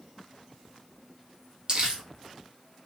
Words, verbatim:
(no speech)